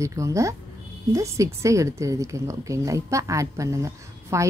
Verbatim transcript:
எழுதிக்கோங்க இந்த six ஐ எடுத்து எழுதிக்கோங்க ஓகேங்களா இப்போ ஆட் பண்ணுங்க five